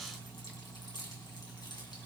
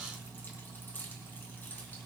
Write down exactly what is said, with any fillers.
(no speech)